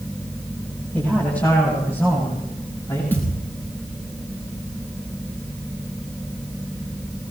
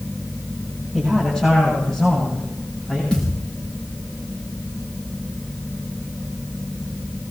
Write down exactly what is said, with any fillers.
He had a child of his own, right?